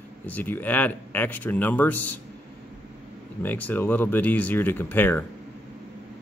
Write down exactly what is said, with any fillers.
is if you add extra numbers, it makes it a little bit easier to compare.